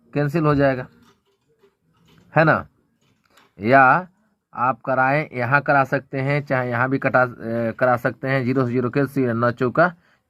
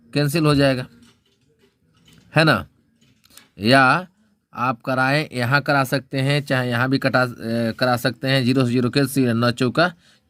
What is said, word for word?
Cancel हो जाएगा, है ना। या आप कराएं, यहाँ करा सकते हैं, चाहे यहाँ भी कटा करा सकते हैं। जीरो से जीरो के नौ चौका